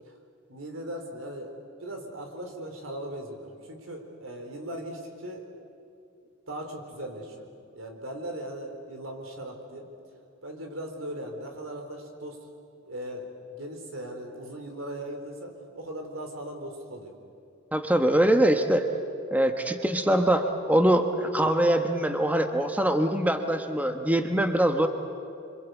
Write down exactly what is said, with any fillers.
Niye de dersin? Yani biraz arkadaşlarla şaraba benziyorlar. Çünkü e, yıllar geçtikçe daha çok güzelleşiyor. Yani derler ya hani yıllanmış şarap diye. Bence biraz da öyle yani. Ne kadar arkadaşlık dost e, genişse yani uzun yıllara yayıldıysa o kadar da daha sağlam dostluk oluyor. Tabii tabii öyle de işte e, küçük yaşlarda onu kavrayabilmen, o hani o sana uygun bir arkadaş mı diyebilmen biraz zor.